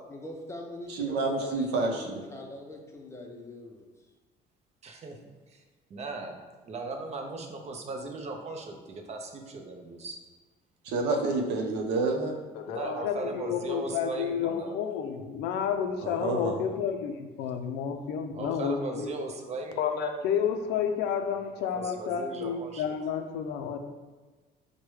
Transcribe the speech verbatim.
میگفتم اونی چی ممشوری فرشی کلاغتون دریده بود. نه لقب مرموش نخست وزیر ژاپن شد دیگه، تصویب شد امروز. چرا خیلی پریوده؟ نه آخر بازی ها اسکایی میکنم. من هر بازی شبا مافیا تارگت میکنم مافیا آخر بازی ها اسکایی میکنم که اسکایی کردم چند وقت در من شدم.